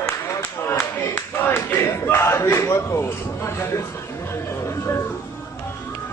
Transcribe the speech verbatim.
Monkey, monkey, monkey.